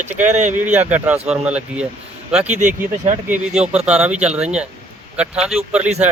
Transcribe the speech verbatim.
ਵਿੱਚ ਕਹਿ ਰਹੇ ਵੀ ਜਿਹੜੀ ਅੱਗ ਟਰਾਂਸਫਾਰਮਰ ਨਾਲ ਲੱਗੀ ਹੈ। ਬਾਕੀ ਦੇਖੀਏ ਤਾਂ ਛਿਆਹਠ ਕੇ ਵੀ ਦੀਆਂ ਉੱਪਰ ਤਾਰਾਂ ਵੀ ਚੱਲ ਰਹੀਆਂ ਗੱਠਾਂ ਦੇ ਉੱਪਰਲੀ ਸਾਈਡ